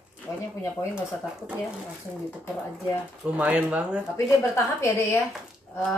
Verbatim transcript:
Pokoknya punya poin gak usah takut ya, langsung ditukar aja. Lumayan banget. Tapi dia bertahap ya deh ya. Uh,